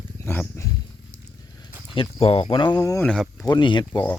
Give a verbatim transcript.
นะครับเห็ดปอกวะเนาะนะครับพ้นนี่เห็ดปอก